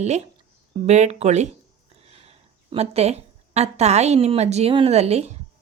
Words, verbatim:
ಅಲ್ಲಿ ಬೇಡ್ಕೊಳ್ಳಿ. ಮತ್ತು ಆ ತಾಯಿ ನಿಮ್ಮ ಜೀವನದಲ್ಲಿ